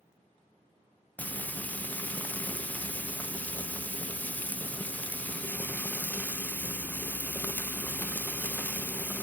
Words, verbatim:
(no speech)